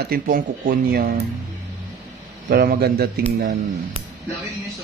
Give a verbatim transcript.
natin po ang kuko niya para maganda tingnan.